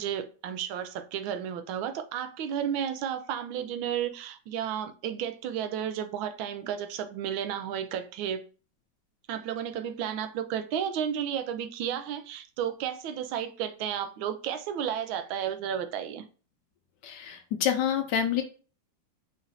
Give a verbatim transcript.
J I am sure सबके घर में होता होगा। तो आपके घर में ऐसा फैमिली डिनर या एक गेट टुगेदर जब बहुत टाइम का जब सब मिले ना हो इकट्ठे, आप लोगों ने कभी प्लान आप लोग करते हैं जनरली या कभी किया है? तो कैसे डिसाइड करते हैं आप लोग? कैसे बुलाया जाता है? ज़रा बताइए? जहाँ फैमिली